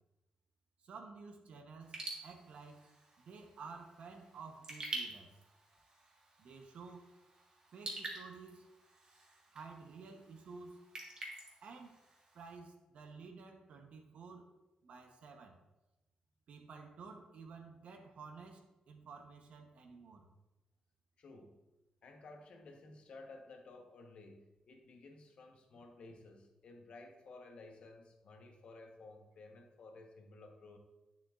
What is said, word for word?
Some news channels act like they are fan of these leaders. They show fake stories, hide real issues, and prize the leader twenty-four by seven. People don't even get honest information anymore. True. And corruption doesn't start at the top only. It begins from small places. A bribe for a license, money for a form, payment for a simple approval.